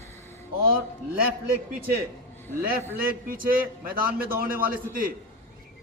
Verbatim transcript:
और left leg पीछे, left leg पीछे मैदान में दौड़ने वाली स्थिति।